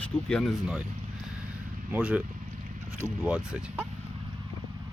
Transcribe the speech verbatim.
штук я не знаю. Може штук двадцять.